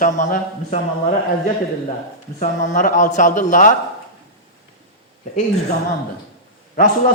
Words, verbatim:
Müsəlmanlar, müsəlmanlara əziyyət edirlər, müsəlmanları alçaldırlar və eyni zamandır. Rasulullah